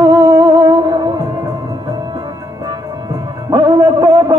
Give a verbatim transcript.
మౌనతో